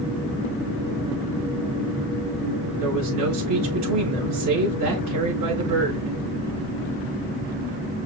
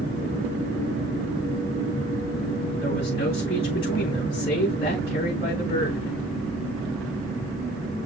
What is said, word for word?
There was no speech between them save that carried by the bird.